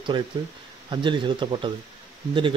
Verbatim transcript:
துரைத்து அஞ்சலி செலுத்தப்பட்டது. இந்த